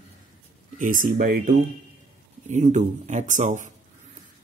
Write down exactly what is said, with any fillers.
A C by two into x of